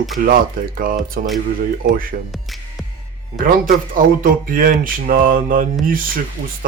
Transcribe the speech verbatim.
klatek, a co najwyżej osiem. Grand Theft Auto pięć na, na niższych ustawieniach